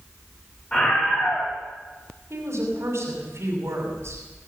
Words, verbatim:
He was a person of few words.